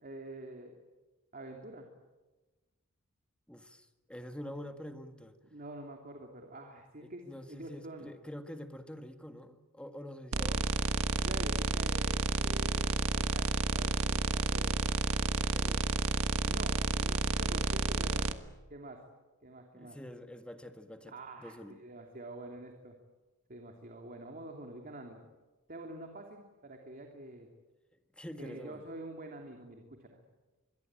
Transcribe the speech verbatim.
Eh, aventura. Uf, esa es una buena pregunta. No, no me acuerdo, pero. Ah, sí, es que Eh, No sé si ellos es, cre- son. creo que es de Puerto Rico, ¿no? O, o no sé si sea. Yo diría que. A ver si no, no es cien por ciento, pero. ¿Qué más? ¿Qué más? ¿Qué más? Sí, es, es bachata, es bachata. Ah, Dos sí, uno. demasiado bueno en esto. Soy demasiado bueno. Vamos dos uno, voy ganando. Te hago una fácil para que vea que, ¿Qué quieres que yo saber? soy un buen amigo. Mire, escúchala.